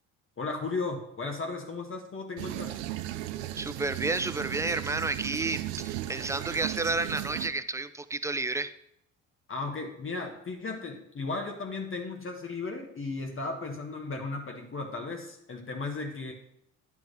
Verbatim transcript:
Hola Julio, buenas tardes, ¿cómo estás? ¿Cómo te encuentras? Súper bien, súper bien, hermano. Aquí pensando qué hacer ahora en la noche, que estoy un poquito libre. Ah, ok, mira, fíjate, igual yo también tengo un chance libre y estaba pensando en ver una película tal vez. El tema es de que